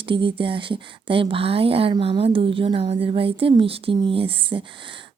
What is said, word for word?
মিষ্টি দিতে আসে, তাই ভাই আর মামা দুইজন আমাদের বাড়িতে মিষ্টি নিয়ে এসছে।